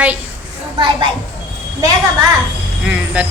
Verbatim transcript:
ಬಾಯ್ ಬಾಯ್ ಬಾಯ್ ಬೇಗ ಬಾ. ಹ್ಮ್